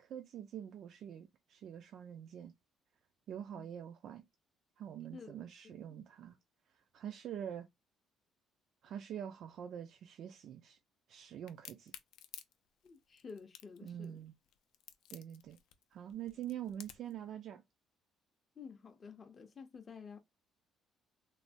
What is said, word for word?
科技进步是一是一个双刃剑，有好也有坏，看我们怎么使用它，还是还是要好好的去学习使使用科技。是的，是的，是的。嗯，对对对，好，那今天我们先聊到这儿。嗯，好的，好的，下次再聊。